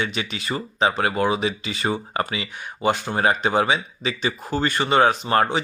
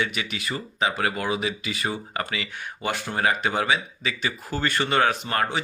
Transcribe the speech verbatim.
যে টিস্যু, তারপরে বড়দের টিস্যু আপনি ওয়াশরুমে রাখতে পারবেন। দেখতে খুবই সুন্দর আর স্মার্ট।